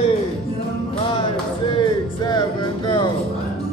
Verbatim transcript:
Five, six, seven, go.